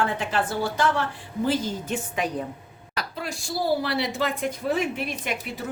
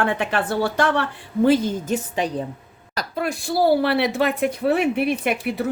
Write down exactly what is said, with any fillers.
Вона така золотава, ми її дістаємо. Так, пройшло у мене двадцять хвилин, дивіться, як відрубала.